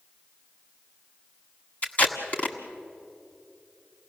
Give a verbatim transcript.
(no speech)